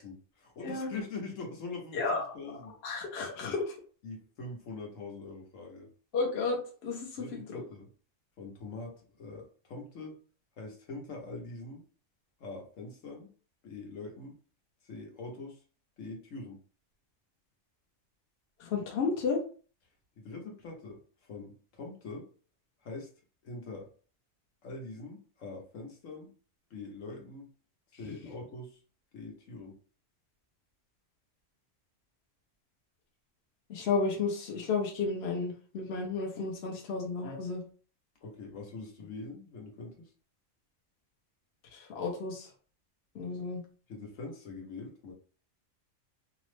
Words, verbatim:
Und das Ja. kriegt er nicht noch Ja. zweihundertfünfzigtausend. Die fünfhunderttausend Euro Frage. Oh Gott, das ist so viel Druck. Dritte von Tomat, äh, Tomte heißt hinter all diesen A. Fenstern, B. Leuten, C. Autos, D. Türen. Von Tomte? Die dritte Platte von Tomte heißt hinter all diesen A. Fenstern, B. Leuten, C. Autos, D. Türen. Ich glaube, ich muss, ich glaube, ich gehe mit meinen, mit meinen hundertfünfundzwanzigtausend nach Hause. Okay, was würdest du wählen, wenn du könntest? Autos. Also. Ich hätte Fenster gewählt.